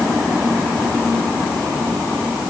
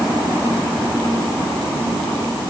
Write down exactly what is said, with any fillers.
(no speech)